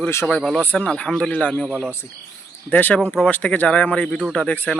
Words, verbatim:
সবাই ভালো আছেন, আলহামদুলিল্লাহ আমিও ভালো আছি। দেশ এবং প্রবাস থেকে যারাই আমার এই ভিডিওটা দেখছেন